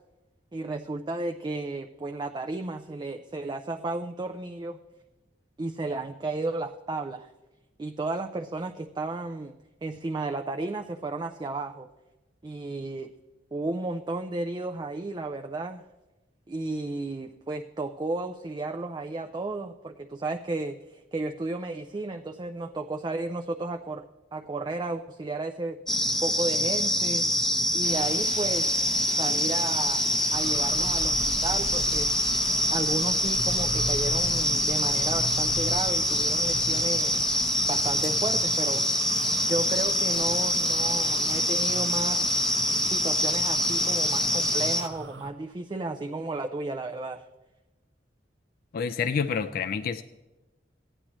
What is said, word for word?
y resulta de que pues la tarima se le, se le ha zafado un tornillo y se le han caído las tablas. Y todas las personas que estaban encima de la tarima se fueron hacia abajo. Y hubo un montón de heridos ahí, la verdad. Y pues tocó auxiliarlos ahí a todos, porque tú sabes que, que yo estudio medicina, entonces nos tocó salir nosotros a, cor a correr, a auxiliar a ese poco de gente. Y de ahí pues salir a, a llevarnos al hospital, porque algunos sí como que cayeron de manera bastante grave y tuvieron lesiones bastante fuertes, pero yo creo que no, no, no he tenido más situaciones así como más complejas o más difíciles, así como la tuya, la verdad. Oye, Sergio, pero créeme que